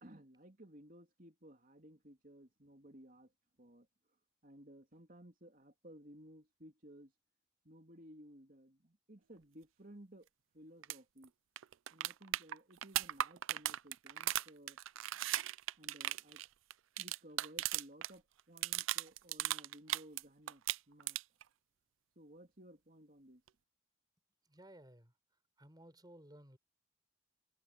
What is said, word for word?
like Windows keep uh, adding features nobody asked for, and uh, sometimes uh, Apple removes features nobody used. Uh, it's a different uh, philosophy, and I think uh, it is a nice conversation. So, and uh, I we covered a lot of points uh, on uh, Windows and uh, Mac. So, what's your point on this? Yeah, yeah, yeah. I'm also learn